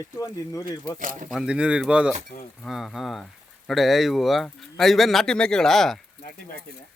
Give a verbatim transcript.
ಎಷ್ಟು ಒಂದು ಇನ್ನೂರು ಇರ್ಬೋದು ಒಂದು ಇನ್ನೂರು ಇರ್ಬೋದು ಹಾಂ ಹಾಂ ನೋಡಿ ಇವು ಇವೇನು ನಾಟಿ ಮೇಕೆಗಳಾ ನಾಟಿ ಮೇಕೆನೆ